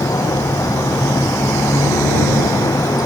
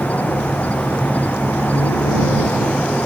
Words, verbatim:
(no speech)